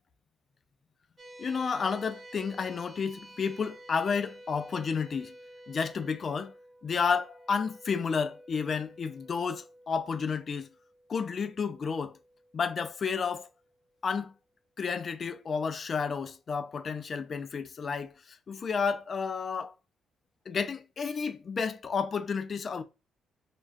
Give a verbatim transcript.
You know, another thing I notice people avoid opportunities just because they are unfamiliar, even if those opportunities could lead to growth. But the fear of uncertainty overshadows the potential benefits. Like if we are uh, getting any best opportunities